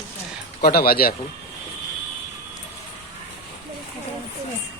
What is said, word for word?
কটা বাজে এখন?